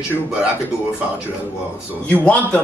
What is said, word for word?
you, but I could do it without you as well. So you want them.